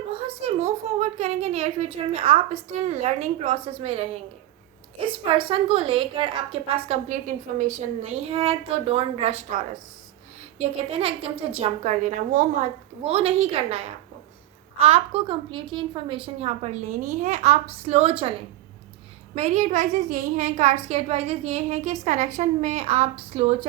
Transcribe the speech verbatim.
बहुत से move forward करेंगे नियर फ्यूचर में, आप स्टिल लर्निंग प्रोसेस में रहेंगे। इस पर्सन को लेकर आपके पास कंप्लीट इन्फॉर्मेशन नहीं है तो डोंट रश टॉरस। ये कहते हैं ना एकदम से जंप कर देना, वो मत वो नहीं करना है आपको। आपको कंप्लीटली इन्फॉर्मेशन यहाँ पर लेनी है, आप स्लो चलें। मेरी एडवाइजेज़ यही हैं, कार्ड्स की एडवाइजेज़ ये हैं कि इस कनेक्शन में आप स्लो